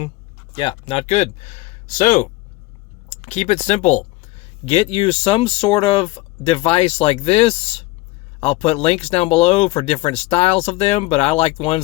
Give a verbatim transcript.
Yeah, not good. So, keep it simple. Get you some sort of device like this. I'll put links down below for different styles of them, but I like the ones